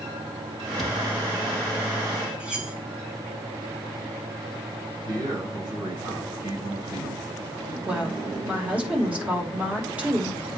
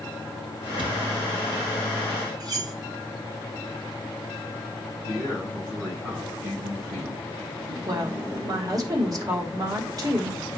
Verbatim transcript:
Well, my husband was called Mike, too.